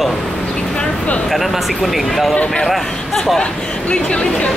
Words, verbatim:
Be careful. Karena masih kuning, kalau merah stop. Lucu-lucu.